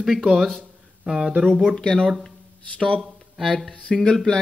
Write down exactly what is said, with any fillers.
because uh, the robot cannot stop at single planet.